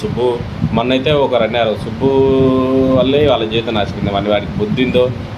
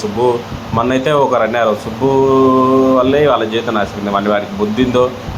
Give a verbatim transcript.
సుబ్బు మొన్నైతే ఒకరు అన్నారు సుబ్బు వల్లే వాళ్ళ జీవితం నాశపోయింది. మన వాడికి బుద్ధి ఉందో